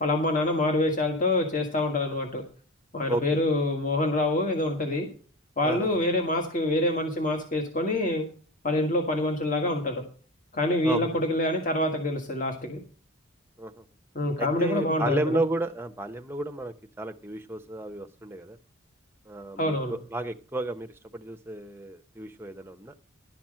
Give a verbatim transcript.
వాళ్ళ అమ్మ, నాన్న మారువేషాలతో చేస్తా ఉంటారనమాట. ఆయన ఓకే. పేరు మోహన్ రావు ఏదో ఉంటది. వాళ్ళు ఆహా! వేరే మాస్క్ వేరే మనిషి మాస్క్ ఏసుకొని వాళ్ళ ఇంట్లో పని మనుషుల్లాగా ఉంటారు. కానీ వీళ్ళ ఓకే. కొడుకులే అని తర్వాతకి తెలుస్తది లాస్ట్‌కి. హుహు. హ్మ్. అయితే కామెడీ గూడా బావుంటదది. బాల్యంలో గూడా ఆ! బాల్యంలో గూడా మనకి చాలా టీవీ షోస్ అవి వస్తుండే గదా! ఆహ్, మీకు అవునవును. బాగా ఎక్కువగా మీరిష్టపడి జూసే టీవీ షో ఏదైనా ఉందా?